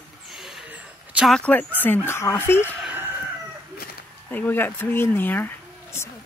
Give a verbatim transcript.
chocolates and coffee. Like we got three in there. So